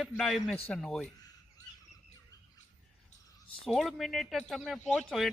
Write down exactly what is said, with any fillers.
Dimension હોય. સોળ મિનિટે તમે પહોંચો